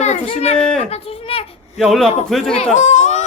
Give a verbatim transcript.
조심해. 아빠 조심해. 야 얼른 아빠 구해줘야겠다.